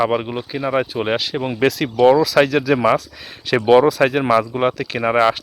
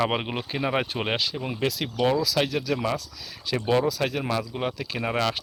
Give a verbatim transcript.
খাবারগুলো কিনারায় চলে আসে এবং বেশি বড় সাইজের যে মাছ সেই বড় সাইজের মাছগুলোতে কিনারায়